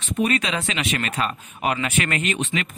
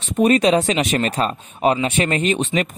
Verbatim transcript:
पूरी तरह से नशे में था और नशे में ही उसने